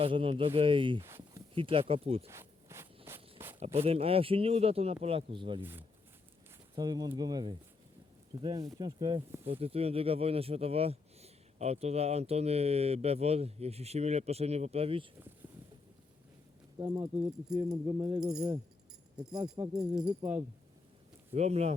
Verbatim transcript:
no drogę i Hitler kaput. A potem, a jak się nie uda, to na Polaków zwalimy. Cały Montgomery. Czytałem książkę pod tytułem Druga wojna światowa autora Antony Beevor. Jeśli się mylę, proszę mnie poprawić. Tam autor opisuje Montgomery'ego, że fakt faktem, że wypadł Rommela